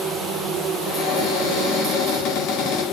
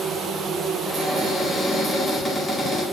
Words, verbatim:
(no speech)